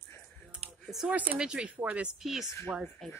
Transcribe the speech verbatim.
The source imagery for this piece was a